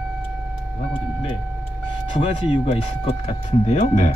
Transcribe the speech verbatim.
네. 두 가지 이유가 있을 것 같은데요. 네.